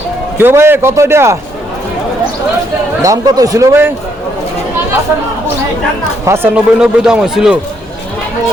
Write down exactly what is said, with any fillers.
কেউ ভাই কত এটা দাম কত ছিল ভাই? পাঁচানব্বই নব্বই দাম হয়েছিল।